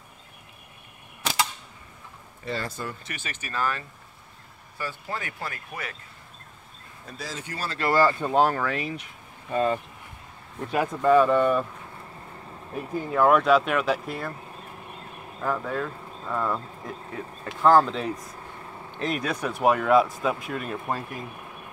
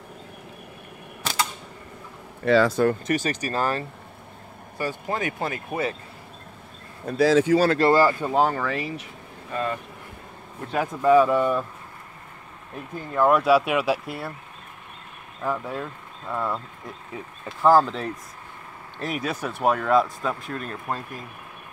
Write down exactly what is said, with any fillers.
Yeah, so two sixty-nine. So it's plenty, plenty quick. And then if you want to go out to long range, uh, which that's about uh, eighteen yards out there, that can out there, uh, it, it accommodates any distance while you're out stump shooting or planking.